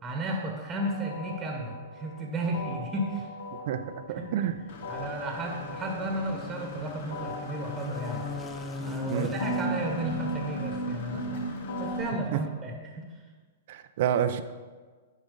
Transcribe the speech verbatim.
هناخد خمسة جنيه كاملة بتداني في ايدي. انا انا حاسس بقى ان انا مش شرط باخد مبلغ كبير وقدر يعني. بيضحك عليا يومين خمسة جنيه بس يعني. بس يلا. لا ماشي.